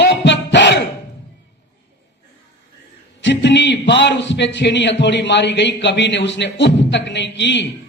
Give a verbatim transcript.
वो पत्थर जितनी बार उस पे छेनी हथौड़ी मारी गई, कभी ने उसने उफ तक नहीं की।